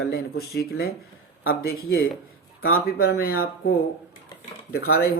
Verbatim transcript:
कर लें, इनको सीख लें। अब देखिए कॉपी पर मैं आपको दिखा रही हूँ